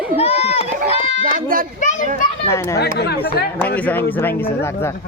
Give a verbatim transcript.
নাই নাই ভাঙিছে ভাঙিছে ভাঙিছে যাক যাক